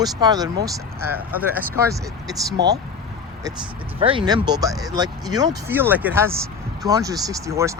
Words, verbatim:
Most part than most uh, other S cars, it, it's small. It's it's very nimble, but it, like you don't feel like it has two hundred sixty horsepower.